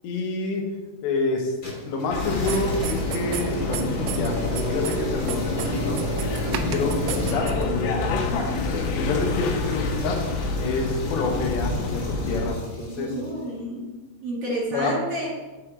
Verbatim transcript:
Y eh, lo más seguro es que la noticia, yo sé que se nos quiero utilizar, es Colombia, nuestras tierras. Entonces, interesante.